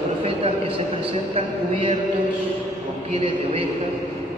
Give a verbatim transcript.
Profetas que se presentan cubiertos con pieles de oveja